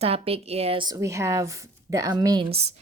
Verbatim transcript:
topic is we have the amines.